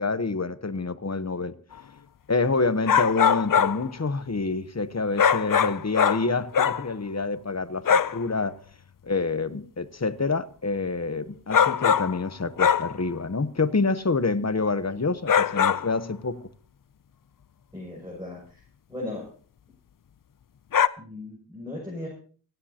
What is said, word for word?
y bueno, terminó con el Nobel. Es obviamente uno entre muchos y sé que a veces el día a día, la realidad de pagar la factura, eh, etcétera, eh, hace que el camino sea cuesta arriba, ¿no? ¿Qué opinas sobre Mario Vargas Llosa, que se nos fue hace poco? Sí, es verdad. Bueno, no he tenido